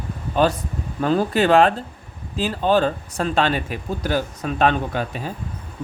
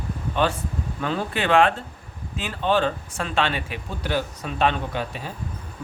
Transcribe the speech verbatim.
और मंगू के बाद तीन और संतानें थे, पुत्र संतान को कहते हैं।